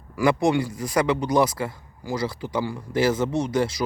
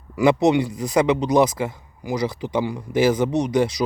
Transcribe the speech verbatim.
Напомніть за себе, будь ласка, може хто там, де я забув, де що.